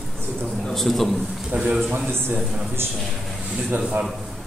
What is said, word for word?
شو طمن؟ طيب يا باشمهندس احنا مفيش بالنسبه للعرض